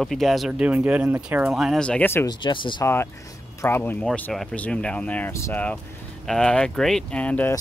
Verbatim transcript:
Hope you guys are doing good in the Carolinas. I guess it was just as hot, probably more so, I presume, down there. So, uh, great, and uh,